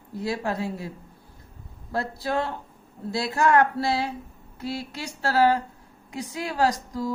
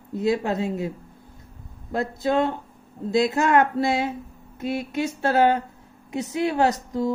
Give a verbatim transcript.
ये पढ़ेंगे। बच्चों, देखा आपने कि किस तरह किसी वस्तु